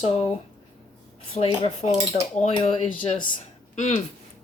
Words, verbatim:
so flavorful. The oil is just, mmm.